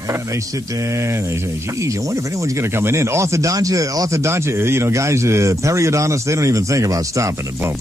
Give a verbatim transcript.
And they sit there and they say, geez, I wonder if anyone's going to come in. Orthodontia, orthodontia, you know, guys, uh, periodontists, they don't even think about stopping at both.